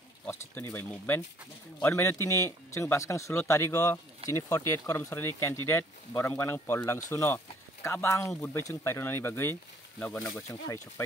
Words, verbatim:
अस्तित्वनि bye movement और मेनो तिनी जों बासखां सोलो तारिखो तिनी अड़तालीस कर्मचारी कैंडिडेट बरम गानां पल लांसुनो काबां बुटबाय जों पाइरनानि बागै नगर नगर जों फाइसबाय